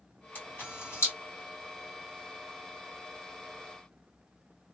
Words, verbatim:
(no speech)